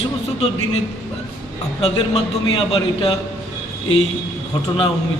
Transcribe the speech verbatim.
সমস্ত দিনে আপনাদের মাধ্যমে আবার এটা এই ঘটনা উন্মিত